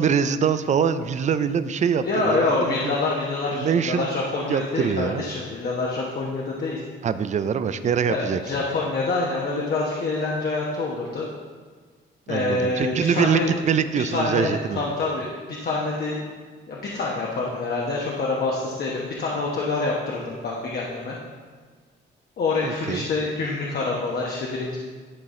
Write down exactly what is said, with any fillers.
Bir rezidans falan villa villa bir şey yaptı. Ya ya villalar villalar Nation villalar Japonya'da değil ya. kardeşim. Villalar Japonya'da değil. Ha villaları başka yere Evet, yapacaksın. Japonya'da aynen öyle birazcık eğlence hayatı olurdu. Anladım. Ee, Çünkü bir günübirlik tane gitmelik bir diyorsunuz tane Ecet'in. tam tabii bir tane değil ya bir tane yapardım herhalde. Çok araba hastası değilim. Bir tane otogar yaptırırdım ben bir kendime. Oraya full Okey. işte günlük arabalar işte bir